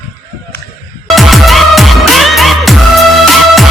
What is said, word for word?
(no speech)